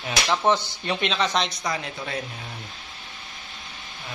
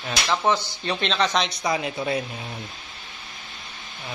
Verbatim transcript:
Uh, tapos, yung pinaka side stand, ito rin. Yan.